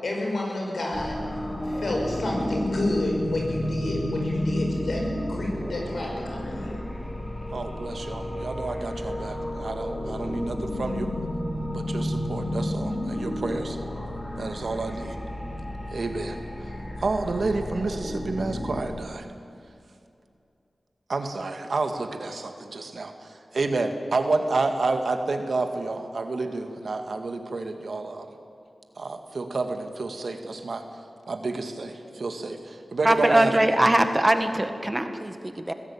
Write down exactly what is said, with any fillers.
Every woman of God felt something good when you did what you did to that creep that tried to come in. Oh, bless y'all. Y'all know I got y'all back. I don't, I don't need nothing from you but your support. That's all. And your prayers. That is all I need. Amen. Oh, the lady from Mississippi Mass Choir died. I'm sorry. I was looking at something just now. Amen. I want. I, I, I thank God for y'all. I really do. And I, I really pray that y'all um, uh, feel covered and feel safe. That's my, my biggest thing. Feel safe. Rebecca, Prophet Andre, I have to, I need to, can I please piggyback?